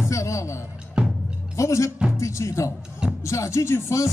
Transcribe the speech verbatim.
Acerola. Vamos repetir então. Jardim de Infância.